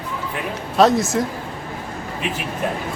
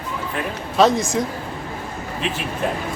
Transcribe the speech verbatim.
Efendim? Hangisi? Vikingler.